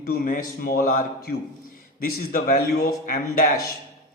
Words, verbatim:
To में small are cube. This is the value of m dash.